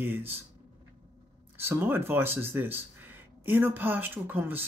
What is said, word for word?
years. So my advice is this: in a pastoral conversation,